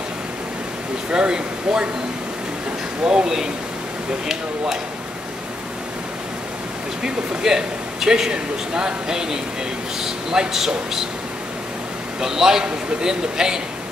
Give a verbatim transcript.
is very important to controlling the inner light. Because people forget, Titian was not painting a light source. The light was within the painting.